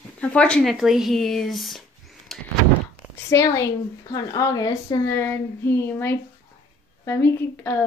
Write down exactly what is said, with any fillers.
unfortunately, he's sailing on August, and then he might, by week, uh,